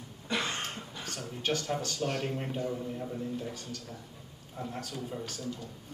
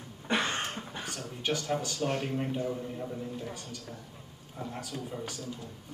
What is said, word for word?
So we just have a sliding window and we have an index into that. And that's all very simple.